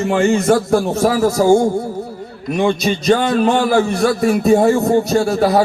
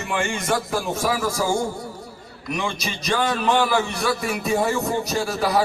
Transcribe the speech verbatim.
ما عزت ته نقصان رسوو نو چې جان مال او عزت انتهایی خوږ شه د